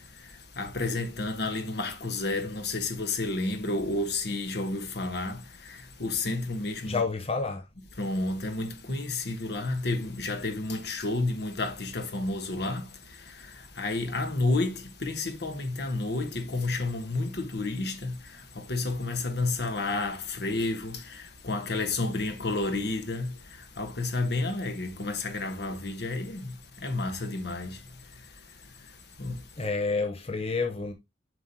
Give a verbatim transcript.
apresentando ali no Marco Zero, não sei se você lembra ou se já ouviu falar, o centro mesmo. Já ouvi falar. Pronto, é muito conhecido lá, teve, já teve muito show de muito artista famoso lá. Aí à noite, principalmente à noite, como chamam muito turista, o pessoal começa a dançar lá, frevo, com aquela sombrinha colorida. Aí o pessoal é bem alegre, começa a gravar vídeo, aí é massa demais. É, o frevo,